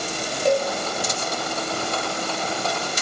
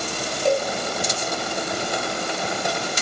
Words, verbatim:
(no speech)